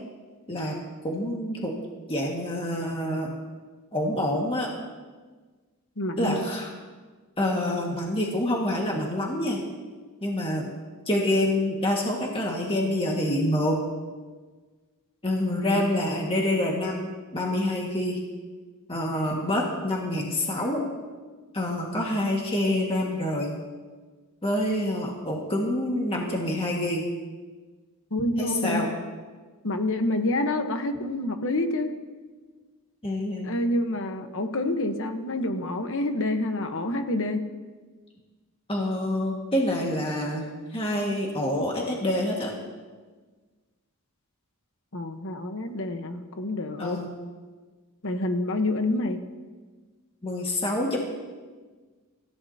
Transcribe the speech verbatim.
là cũng thuộc dạng, ờ, ổn ổn á. Mạnh Là hả? ờ, mạnh thì cũng hông phải là mạnh lắm nha, nhưng mà chơi game đa số các cái loại game bây giờ thì mượt. Ờ, RAM là đê đê rờ năm ba mươi hai gi-ga-bai, ờ, bus năm nghìn sáu trăm, ờ, có hai khe RAM rồi, với, ơ, ổ cứng năm trăm mười hai gi-ga-bai. Ôi, Thấy ngon. sao? Mạnh vậy mà giá đó tao thấy cũng hợp lý chứ. Ê, Ừm. nhưng mà ổ cứng thì sao? Nó dùng ổ ét ét đê hay là ổ hát đê đê? Ờ, cái này là hai ổ ét ét đê hết á. Ờ, hai ổ ét ét đê hả? Cũng được. Ờ, Màn hình bao nhiêu inch mày? mười sáu chấm